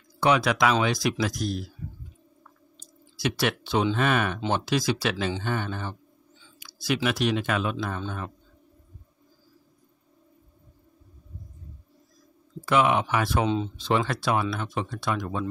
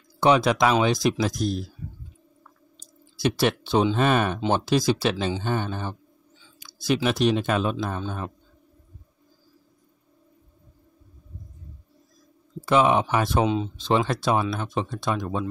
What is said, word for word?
ก็จะตั้งไว้สิบนาที สิบเจ็ด ศูนย์ห้า หมดที่ สิบเจ็ด หนึ่งห้า นะครับสิบนาทีในการรดน้ำนะครับก็พาชมสวนขจรนะครับสวนขจรอยู่บน